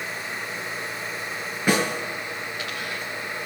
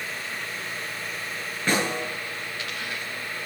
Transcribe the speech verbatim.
(no speech)